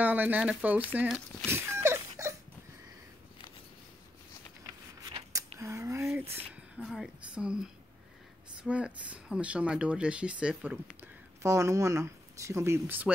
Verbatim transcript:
one dollar and ninety-four cents. Alright. Alright, some sweats. I'm gonna show my daughter that she said for the fall and the winter. She's gonna be sweating.